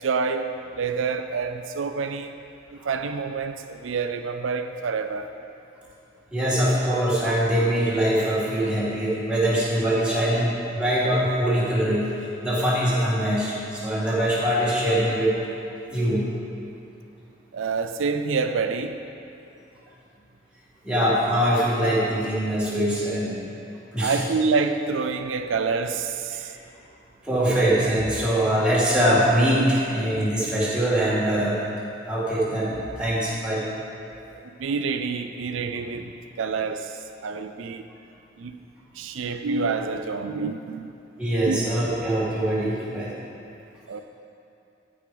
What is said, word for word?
joy, leather, and so many funny moments we are remembering forever. Yes, of course, and they make life uh, feel happier. Whether it's Diwali shining bright or holy coloring, the fun is unmatched. So, and the best part is sharing with you. Uh, same here, buddy. Yeah, now I feel like eating the sweets and I feel like throwing a colors. perfect. And so uh, let's uh, meet in this festival. And uh, okay, then thanks. Bye. Be ready, be ready with colors. I will be shape you as a zombie. Yes, okay, okay, buddy. Bye.